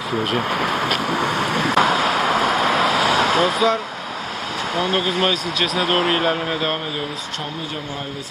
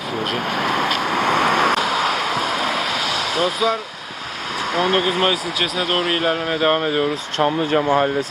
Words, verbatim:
süreci. Dostlar, on dokuz Mayıs ilçesine doğru ilerlemeye devam ediyoruz. Çamlıca Mahallesi